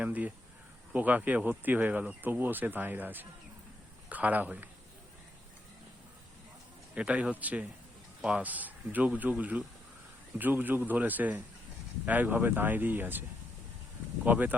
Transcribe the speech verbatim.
দিয়ে পোকা খেয়ে ভর্তি হয়ে গেল, তবুও সে দাঁড়িয়ে আছে খাড়া হয়ে। এটাই হচ্ছে পাস। যুগ যুগ যুগ যুগ যুগ ধরে সে একভাবে দাঁড়িয়েই আছে। কবে তা